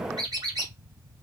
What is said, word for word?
(no speech)